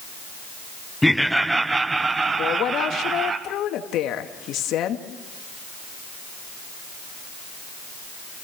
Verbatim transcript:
Well, what else should I have thrown it there? He said.